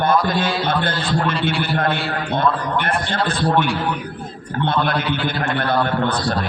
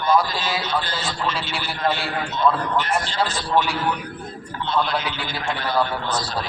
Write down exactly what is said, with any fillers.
आपके महिला sporting team के खिलाड़ी और एसएफ स्पोर्टिंग महिला टीम के खिलाड़ी मैदान में प्रवेश कर रहे हैं।